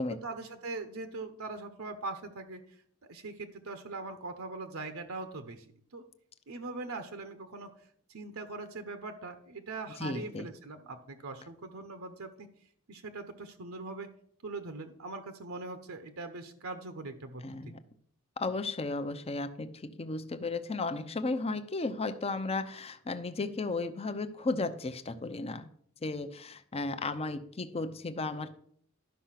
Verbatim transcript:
তো একদমই। তাদের সাথে যেহেতু তারা সবসময় পাশে থাকে, তা সেই ক্ষেত্রে তো আসলে আমার কথা বলার জায়গাটাও তো বেশি। তো এইভাবে না আসলে আমি কখনো চিন্তা করার যে ব্যাপারটা, এটা জি, হারিয়ে জি। ফেলেছিলাম। আপনাকে অসংখ্য ধন্যবাদ যে আপনি বিষয়টা এতটা সুন্দরভাবে তুলে ধরলেন। আমার কাছে মনে হচ্ছে এটা বেশ কার্যকরী একটা পদ্ধতি। হ্যাঁ। অবশ্যই, অবশ্যই। আপনি ঠিকই বুঝতে পেরেছেন। অনেক সময় হয় কি? হয়তো আমরা আ নিজেকে ওইভাবে খোঁজার চেষ্টা করি না। যে অ্যা আমি কি করছি বা আমার